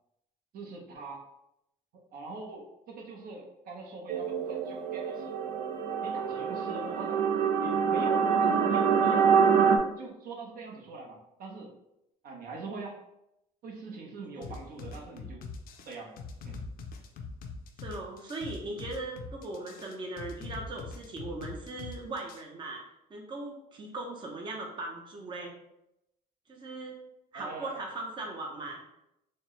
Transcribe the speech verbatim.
支持他。啊，然后这个就是刚刚说回那个拯救，变得是你打起勇士的话呢，你没有这种勇力啊，就做到这个样子出来嘛。但是啊，你还是会啊，对事情是没有帮助的，但是你就这样，嗯。对哦，所以你觉得，如果我们身边的人遇到这种事情，我们是外人嘛，能够提供什么样的帮助嘞？就是好过他呃放上网嘛。